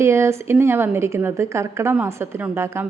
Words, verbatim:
yes, ഇന്ന് ഞാൻ വന്നിരിക്കുന്നത് കർക്കിടക മാസത്തിന് ഉണ്ടാക്കാൻ